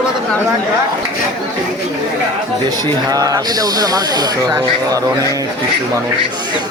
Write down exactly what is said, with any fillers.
দেশি হাঁস আর অনেক কিছু মানুষ